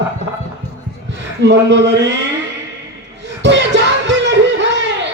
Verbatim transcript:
Mandodari